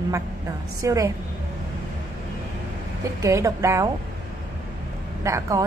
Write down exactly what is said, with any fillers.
Mặt uh, siêu đẹp, thiết kế độc đáo, đã có